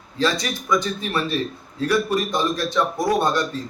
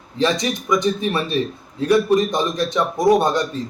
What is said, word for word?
याचीच प्रचिती म्हणजे इगतपुरी तालुक्याच्या पूर्व भागातील